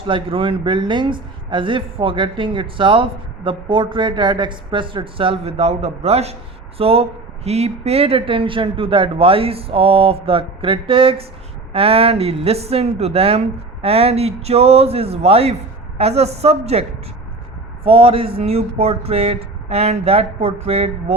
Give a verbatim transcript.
like ruined buildings, as if forgetting itself. The portrait had expressed itself without a brush. So he paid attention to the advice of the critics and he listened to them, and he chose his wife as a subject for his new portrait, and that portrait was